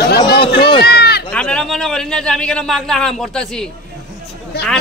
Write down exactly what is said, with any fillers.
আপনারা মনে করেন না যে আমি কেন মাগনা হাম করতেছি। আর